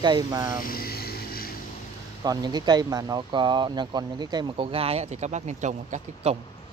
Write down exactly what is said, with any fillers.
cây mà còn những cái cây mà nó có còn những cái cây mà có gai á, thì các bác nên trồng ở các cái cổng